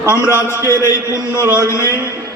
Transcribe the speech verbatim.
আমরা আজকের এই পুণ্য লগ্নে